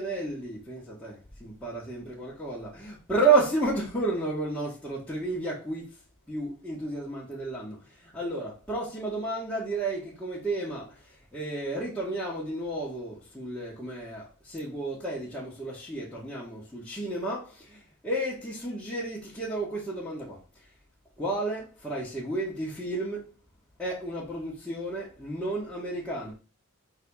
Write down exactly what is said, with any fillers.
Anelli, pensa te, si impara sempre qualcosa. Prossimo turno col nostro trivia quiz più entusiasmante dell'anno. Allora, prossima domanda, direi che come tema eh, ritorniamo di nuovo sul, come seguo te, diciamo sulla scia, e torniamo sul cinema e ti suggeri, ti chiedo questa domanda qua. Quale fra i seguenti film è una produzione non americana?